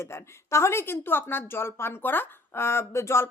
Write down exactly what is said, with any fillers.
দেন, তাহলেই কিন্তু আপনার জল পান করা জল